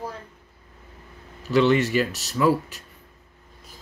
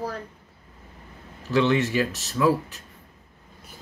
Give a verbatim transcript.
One. Little E's getting smoked.